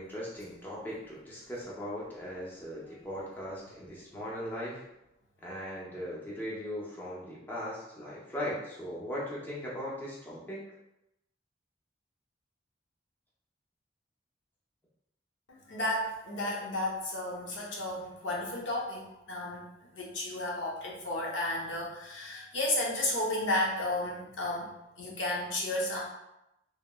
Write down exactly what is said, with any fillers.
interesting topic to discuss about as uh, the podcast in this modern life and uh, the radio from the past life, right? So, what do you think about this topic? That that that's um, such a wonderful topic, um, which you have opted for, and uh, yes, I'm just hoping that um, um, you can share some.